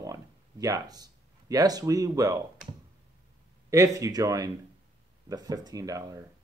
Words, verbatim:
one. Yes. Yes, we will. If you join the fifteen dollar